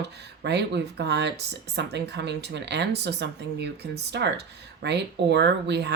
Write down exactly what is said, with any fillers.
right? We've got something coming to an end, so something new can start, right? Or we have